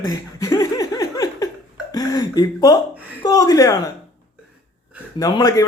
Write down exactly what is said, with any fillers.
ഇപ്പൊ കോകിലയാണ് നമ്മളൊക്കെ